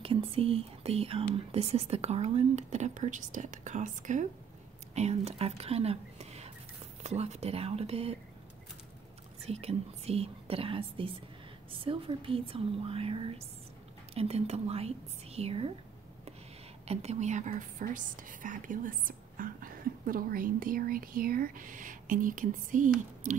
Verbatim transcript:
You can see the um, this is the garland that I purchased at Costco, and I've kind of fluffed it out a bit so you can see that it has these silver beads on wires, and then the lights here, and then we have our first fabulous uh, little reindeer right here, and you can see